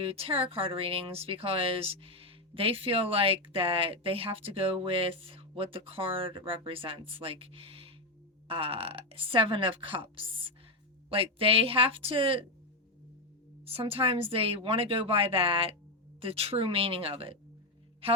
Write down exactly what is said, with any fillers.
tarot card readings because they feel like that they have to go with what the card represents, like uh, Seven of Cups. Like they have to, sometimes they want to go by that, the true meaning of it.